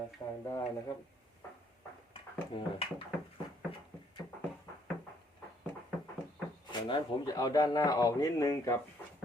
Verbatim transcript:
ทานได้นะครับจากนั้นผมจะเอาด้านหน้าออกนิดนึงกับ